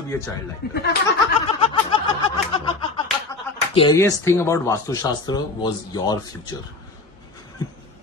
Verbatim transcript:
be a child like that. Scariest thing about Vastu Shastra was your future.